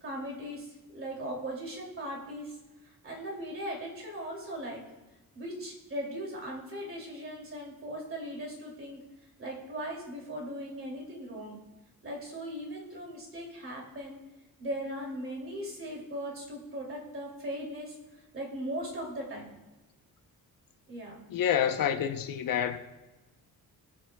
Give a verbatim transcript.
committees, like opposition parties, and the media attention also, like which reduce unfair decisions and force the leaders to think like twice before doing anything wrong. Like so, even though mistake happen, there are many safeguards to protect the fairness. Like most of the time, yeah. Yes, I can see that.